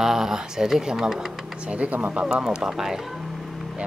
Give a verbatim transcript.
Ah, Cedric sama Cedric sama papa mau papa ya. Ya